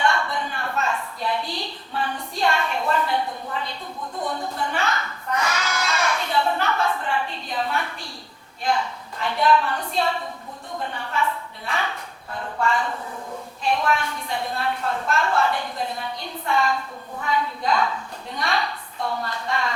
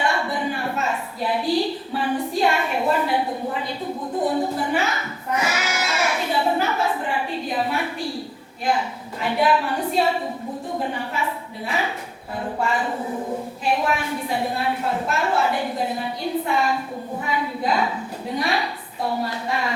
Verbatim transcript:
bernafas. Jadi manusia, hewan, dan tumbuhan itu butuh untuk bernafas. Kalau tidak bernafas berarti dia mati. Ya, ada manusia butuh bernafas dengan paru-paru. Hewan bisa dengan paru-paru, ada juga dengan insang. Tumbuhan juga dengan stomata.